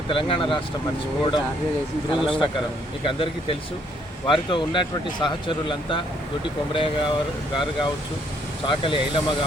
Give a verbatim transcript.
తెలంగాణ రాష్ట్రం మర్చిపోవడం దురదృష్టకరం. మీకు అందరికీ తెలుసు, వారితో ఉన్నటువంటి సహచరులంతా దొడ్డి కొమరయ్య గారు గారు కావచ్చు, చాకలి ఐలమ్మ